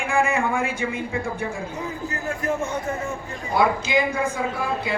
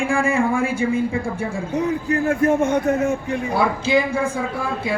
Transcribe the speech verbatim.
ने हमारी जमीन पे कब्जा कर लिया। उनकी नदियां बहा देना आपके लिए। और केंद्र सरकार